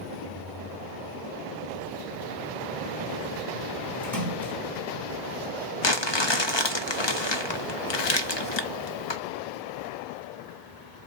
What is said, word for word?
(no speech)